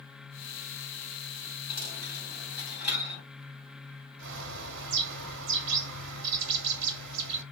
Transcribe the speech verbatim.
(no speech)